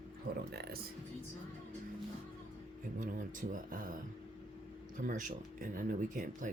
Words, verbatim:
hold on guys. It went on to a uh, commercial, and I know we can't play